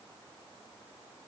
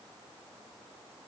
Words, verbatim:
(no speech)